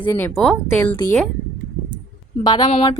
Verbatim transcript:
ভেজে নেব তেল দিয়ে। বাদাম আমার